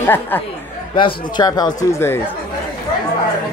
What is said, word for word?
That's the Trap House Tuesdays.